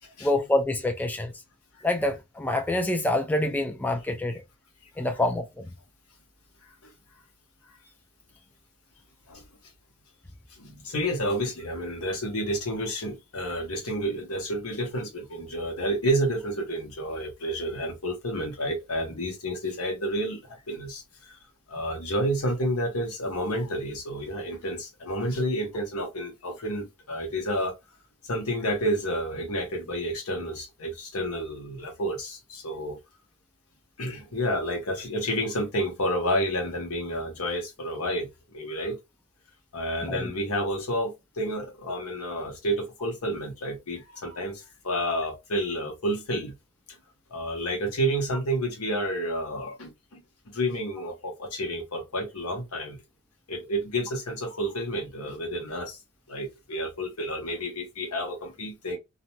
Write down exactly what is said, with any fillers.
go for these vacations. Like the my happiness is already been marketed in the form of money. So yes, obviously, I mean there should be a distinguishing, uh, distingu- There should be a difference between joy. There is a difference between joy, pleasure, and fulfillment, right? And these things decide the real happiness. Uh, joy is something that is a momentary, so yeah, intense, a momentary, intense, and often, often uh, it is a something that is uh, ignited by external external efforts. So yeah, like ach- achieving something for a while and then being uh, joyous for a while, maybe, right? And then we have also thing uh, um, in a state of fulfillment, right? We sometimes uh, feel uh, fulfilled, uh, like achieving something which we are uh, dreaming of, of achieving for quite a long time. It, it gives a sense of fulfillment uh, within us, like we are fulfilled, or maybe if we have a complete thing